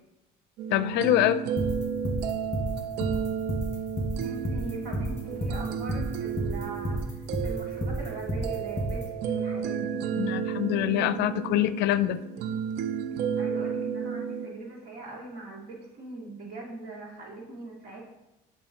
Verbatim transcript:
طب حلو قوي. انتي طب انتي ايه اخبارك في ال- في المشروبات الغازية زي البيبسي والحاجات دي؟ أنا الحمد لله قطعت كل الكلام ده. عايزة اقولك ان انا عندي تجربة سيئة قوي مع البيبسي، بجد خلتني ساعات